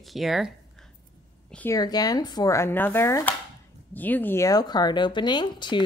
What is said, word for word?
Here, here again for another Yu-Gi-Oh card opening. Two